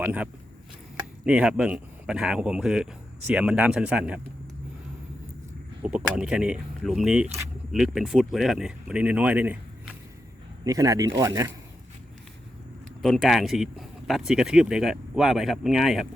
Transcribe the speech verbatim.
ก่อนครับนี่ครับเบื้องปัญหาของผมคือเสียมมันด้ามสั้นๆครับอุปกรณ์นี่แค่นี้หลุมนี้ลึกเป็นฟุตไว้ได้ครับนี่มันได้น้อยๆได้นี่นี่ขนาดดินอ่อนนะต้นกลางสีตัดสีกระทืบเลยก็ว่าไปครับมันง่ายครับ